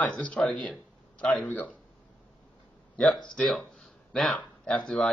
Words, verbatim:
Let's try it again. All right, here we go. Yep, still. Now, after I